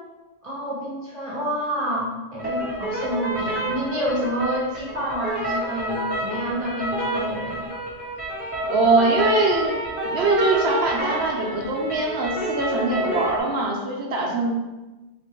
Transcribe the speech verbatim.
哦，冰川，哇，感觉好羡慕你啊！你你有什么计划吗？就是关于怎么样到冰川里面？呃，因为因为就是想把加拿大整个东边的四个省给玩了嘛，所以就打算